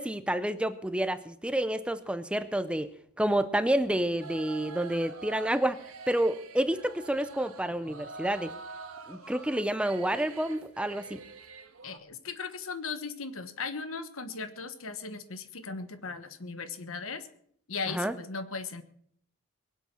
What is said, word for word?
si tal vez yo pudiera asistir en estos conciertos de, como también de, de donde tiran agua, pero he visto que solo es como para universidades. Creo que le llaman waterbomb, algo así. Es que creo que son dos distintos. Hay unos conciertos que hacen específicamente para las universidades y ahí sí, Ajá. pues no puedes entrar.